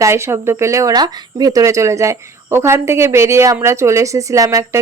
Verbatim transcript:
গাড়ির শব্দ পেলে ওরা ভেতরে চলে যায়। ওখান থেকে বেরিয়ে আমরা চলে এসেছিলাম একটা